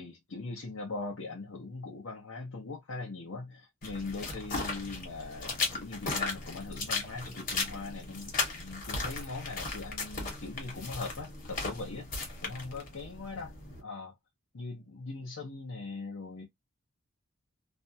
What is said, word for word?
Thì, kiểu như, Singapore bị ảnh hưởng của văn hóa Trung Quốc khá là nhiều á, nên đôi khi mà, kiểu như, Việt Nam cũng ảnh hưởng văn hóa từ việc Trung Hoa này, nên tui thấy món này tui ăn, kiểu như, cũng hợp á, hợp khẩu vị á, cũng hông có kén quá đâu. Ờ, như dim sum nè, rồi